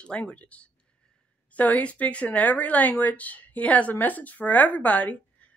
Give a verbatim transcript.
languages. So he speaks in every language. He has a message for everybody.